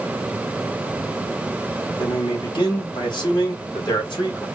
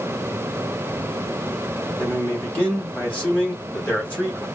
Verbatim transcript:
And then we begin by assuming that there are three